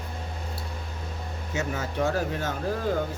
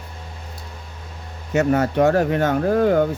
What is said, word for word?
แคปหน้าจอเด้อพี่น้องเด้อเอาไป